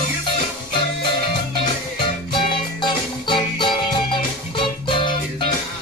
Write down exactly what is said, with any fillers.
(no speech)